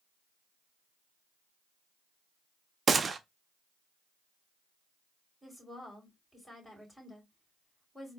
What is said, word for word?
This wall, beside that rotunda, was